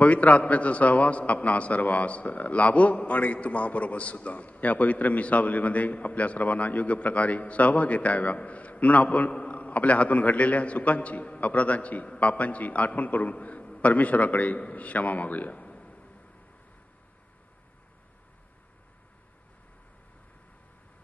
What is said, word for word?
पवित्र आत्म्याचा सहवास आपणा सर्वांस लाभो आणि तुम्हा बरोबर सुद्धा या पवित्र मिसावलीमध्ये आपल्या सर्वांना योग्य प्रकारे सहभाग घेता यावा म्हणून आपण आपल्या हातून घडलेल्या चुकांची अपराधांची पापांची आठवण करून परमेश्वराकडे क्षमा मागूया.